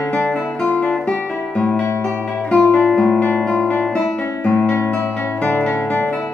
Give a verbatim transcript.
(no speech)